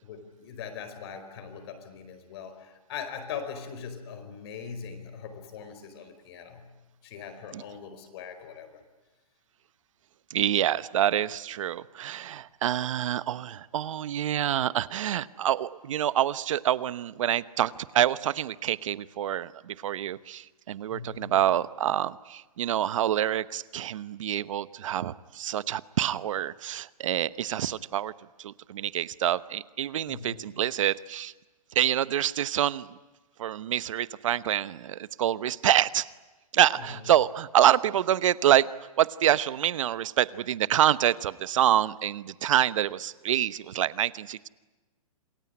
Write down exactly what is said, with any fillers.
that that's why I kind of look up to Nina as well. I, I felt that she was just amazing. Her performances on the piano. She had her own little swag or whatever. Yes, that is true. Uh, oh, oh yeah. Oh, you know, I was just uh, when when I talked, I was talking with K K before before you, and we were talking about um, you know how lyrics can be able to have a, such a power. Uh, it has such power to, to, to communicate stuff, e- even if it's implicit. And you know, there's this song for Miss Aretha Franklin. It's called Respect. Yeah. So a lot of people don't get like what's the actual meaning of respect within the context of the song and the time that it was released. It was like nineteen sixty.